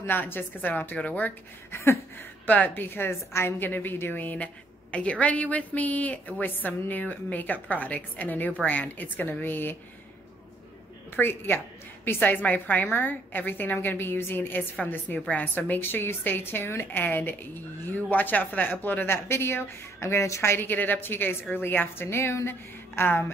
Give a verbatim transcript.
not just because I don't have to go to work, but because I'm going to be doing a Get Ready With Me with some new makeup products and a new brand. It's going to be pre, yeah. Besides my primer, everything I'm going to be using is from this new brand. So make sure you stay tuned and you watch out for the upload of that video. I'm going to try to get it up to you guys early afternoon. Um,